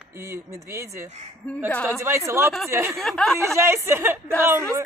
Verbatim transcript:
и медведи. Так что одевайте лапти, приезжайте.